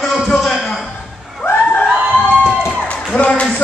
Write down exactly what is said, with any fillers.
Until that night. What I can say